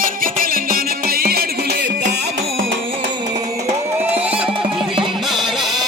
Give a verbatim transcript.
(no speech)